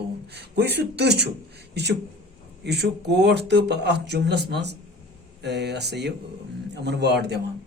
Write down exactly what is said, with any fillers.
गो सह तह यह कोट तो अत जुमलस मज यह सा यह अमन वाट दिवान।